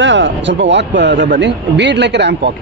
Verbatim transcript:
ಸ್ವಲ್ಪ ವಾಕ್ ಬನ್ನಿ, B ಇಡ್ like ramp walk.